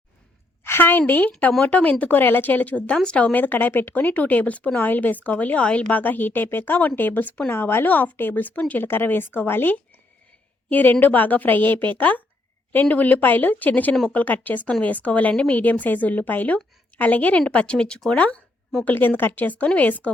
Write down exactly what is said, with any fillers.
Hi అండి, tomato మెంతికూర ఎలా చేయాలో చూద్దాం. స్టవ్ మీద కడాయి పెట్టుకొని టూ టేబుల్ స్పూన్ ఆయిల్ వేసుకోవాలి. ఆయిల్ బాగా హీట్ అయిపోయాక వన్ టేబుల్ స్పూన్ ఆవాలు, హాఫ్ టేబుల్ స్పూన్ జీలకర్ర వేసుకోవాలి. ఇవి రెండు బాగా ఫ్రై అయిపోయాక రెండు ఉల్లిపాయలు చిన్న చిన్న ముక్కలు కట్ చేసుకొని వేసుకోవాలండి, మీడియం సైజు ఉల్లిపాయలు. అలాగే రెండు పచ్చిమిర్చి కూడా ముక్కల కింద కట్ చేసుకొని వేసుకోవాలి.